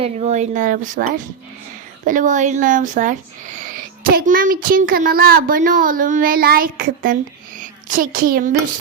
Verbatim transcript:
Böyle bir oyunlarımız var. Böyle bir oyunlarımız var. Çekmem için kanala abone olun ve like atın. Çekeyim. Bir